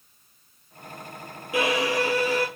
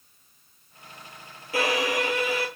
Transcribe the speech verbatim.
(no speech)